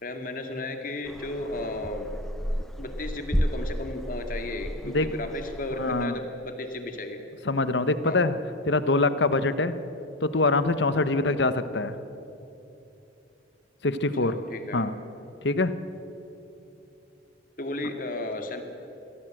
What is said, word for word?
RAM मैंने सुना है कि जो बत्तीस जी बी तो कम से कम चाहिए। देख ग्राफिक्स पर करना है तो बत्तीस जी बी चाहिए। समझ रहा हूँ। देख पता है तेरा दो लाख का बजट है तो तू आराम से चौंसठ जी बी तक जा सकता है। सिक्सटी फोर हाँ ठीक है। तो बोली